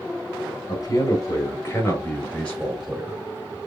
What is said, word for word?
A piano player cannot be a baseball player.